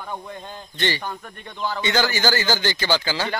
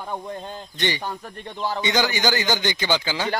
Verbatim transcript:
हुए हैं जी, सांसद जी के द्वारा। इधर इधर इधर देख के बात करना।